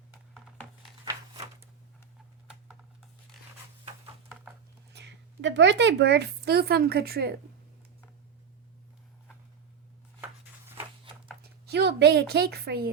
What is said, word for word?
The birthday bird flew from Gertrude. He will bake a cake for you.